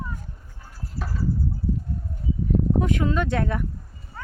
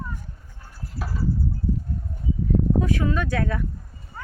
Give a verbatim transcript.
খুব সুন্দর জায়গা।